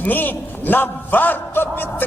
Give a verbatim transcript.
Ні, нам варто підтримати.